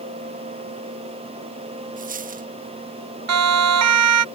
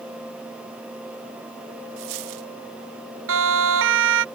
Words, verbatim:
(no speech)